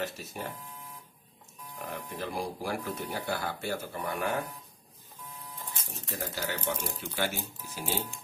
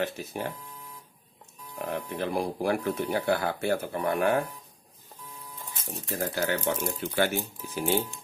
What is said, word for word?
flashdisknya, uh, tinggal menghubungkan bluetoothnya ke H P atau kemana. Kemudian ada remote-nya juga nih di sini.